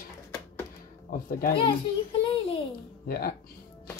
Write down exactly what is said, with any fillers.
of the game. Yeah, it's a ukulele. Yeah.